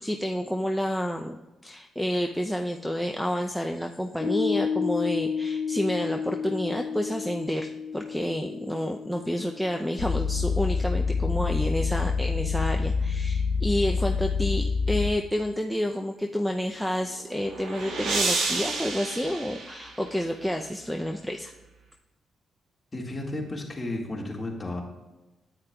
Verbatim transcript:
sí tengo como la, el pensamiento de avanzar en la compañía, como de si me dan la oportunidad, pues ascender, porque no, no pienso quedarme, digamos, únicamente como ahí en esa, en esa área. Y en cuanto a ti, eh, tengo entendido como que tú manejas eh, temas de tecnología o algo así, o, o qué es lo que haces tú en la empresa. Y fíjate, pues que, como yo te comentaba,